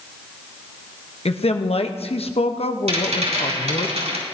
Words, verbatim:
If them lights he spoke of were what was called moods